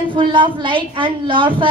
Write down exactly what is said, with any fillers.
full of light and laughter.